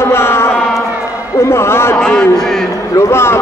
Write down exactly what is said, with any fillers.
Umuhaji Lubaba